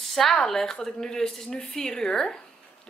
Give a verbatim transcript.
zalig dat ik nu dus, het is nu vier uur.